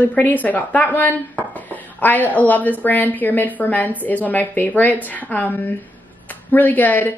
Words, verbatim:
really pretty, so I got that one. I love this brand. Pyramid Ferments is one of my favorite. Um, really good.